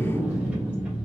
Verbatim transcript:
(no speech)